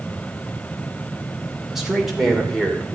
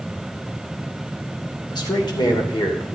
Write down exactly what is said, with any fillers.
A strange man appeared.